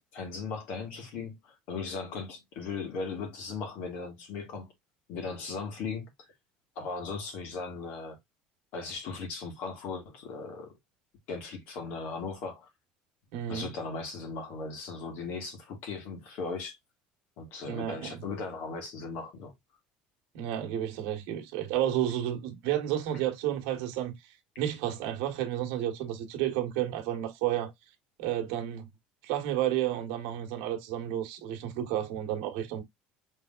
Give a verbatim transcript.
keinen Sinn macht, dahin zu fliegen. Dann würde ich sagen, könnt, würde, würde, wird es Sinn machen, wenn ihr dann zu mir kommt und wir dann zusammen fliegen. Aber ansonsten würde ich sagen, äh, weiß ich, du fliegst von Frankfurt, äh, Gent fliegt von äh, Hannover. Das wird Mhm. dann am meisten Sinn machen, weil das sind so die nächsten Flughäfen für euch. Und äh, wird Ja, dann, ich, wird dann am meisten Sinn machen. So. ja, gebe ich dir recht, gebe ich dir recht. Aber so, so, wir hätten sonst noch die Option, falls es dann nicht passt, einfach, hätten wir sonst noch die Option, dass wir zu dir kommen können, einfach nach vorher. Äh, dann schlafen wir bei dir und dann machen wir uns dann alle zusammen los Richtung Flughafen und dann auch Richtung